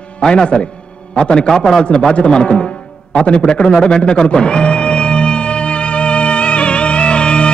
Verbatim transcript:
అయినా సరే అతన్ని కాపాడాల్సిన బాధ్యత మనకుంది. అతను ఇప్పుడు ఎక్కడున్నాడో వెంటనే కనుక్కోండి.